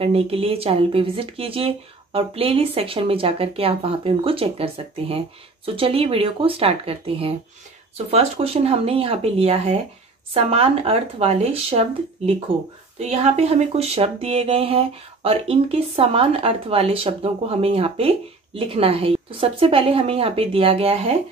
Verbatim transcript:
करने के लिए चैनल पे विजिट कीजिए और प्लेलिस्ट सेक्शन में जाकर के आप वहां पे उनको चेक कर सकते हैं। सो चलिए वीडियो को स्टार्ट करते हैं। सो फर्स्ट क्वेश्चन हमने यहाँ पे लिया है, समान अर्थ वाले शब्द लिखो। तो यहाँ पे हमें कुछ शब्द दिए गए हैं और इनके समान अर्थ वाले शब्दों को हमें यहाँ पे लिखना है। तो सबसे पहले हमें यहाँ पे दिया गया है